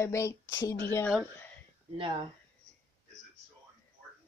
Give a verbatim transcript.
I make T D M? No.